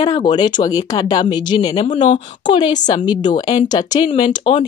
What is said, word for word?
eragoretwo agĩka damage nene muno kuri Samidoh Entertainment on